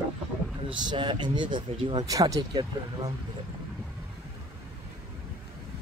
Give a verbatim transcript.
Because uh, in the other video I did get put around with it.